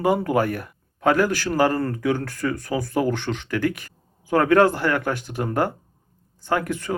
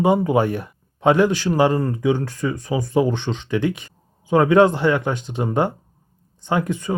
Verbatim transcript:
Bundan dolayı paralel ışınların görüntüsü sonsuza oluşur dedik. Sonra biraz daha yaklaştırdığımda sanki